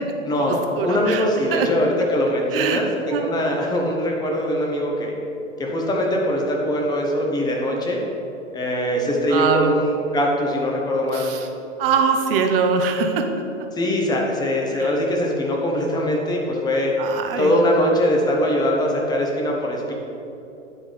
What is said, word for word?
No, un Oscuro. amigo sí, de hecho, ahorita que lo mencionas, tengo una un recuerdo de un amigo que que justamente por estar jugando eso y de noche, eh, se estrelló con Guau. un cactus, si no recuerdo mal. ¡Ah, cielos! Sí, se se se ahora sí que se espinó completamente y, pues, fue toda Ay. una noche de estarlo ayudando a sacar espina por espina.